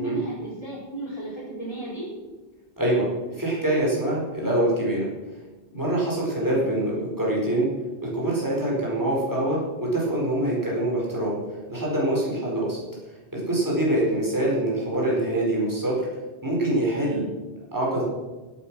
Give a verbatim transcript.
منها إزاي كل الخلافات الدينية دي؟ أيوه، في حكاية اسمها القهوة الكبيرة. مرة حصل خلاف بين القريتين، الكبار ساعتها اتجمعوا في قهوة واتفقوا إن هما يتكلموا باحترام لحد ما وصلوا لحل وسط. القصة دي بقت مثال إن الحوار الهادي والصبر ممكن يحل أعقد